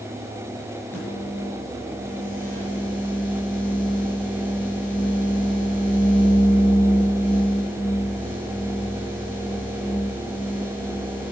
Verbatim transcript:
(no speech)